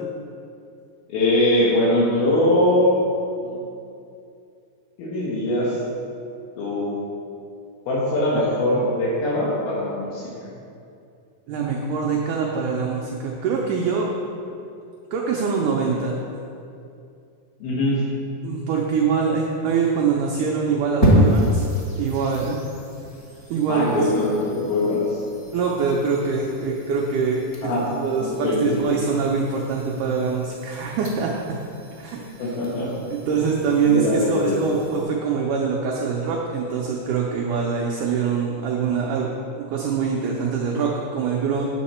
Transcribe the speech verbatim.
Eh, bueno, yo, mm, ¿qué dirías tú? ¿Cuál fue la mejor década para la música? La mejor década para la música. Creo que yo, creo que son los noventa. Ujú. Mm, Porque igual, eh, ahí es cuando nacieron igual las boy bands. Igual, igual, Ah, ¿qué es pues. lo de las boy bands? No, pero creo que, que- creo que, que Ah, los ok, Backstreet ok. Boys son algo importante para la música. Entonces también es, es Ya, como, ya, es ya. como- fue, fue como igual el ocaso del rock, entonces creo que igual ahí salieron alguna, al- cosas muy interesantes del rock, como el grunge,